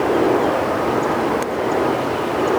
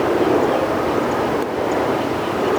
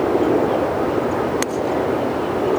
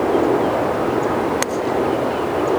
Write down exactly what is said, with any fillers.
(no speech)